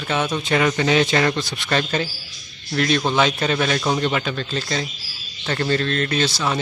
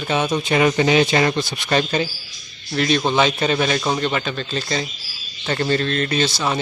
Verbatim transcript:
कहा तो चैनल पे नए चैनल को सब्सक्राइब करें, वीडियो को लाइक करें, बेल आइकॉन के बटन पे क्लिक करें ताकि मेरी वीडियोस आने